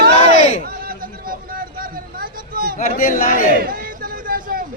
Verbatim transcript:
వర్ధిల్లాలి.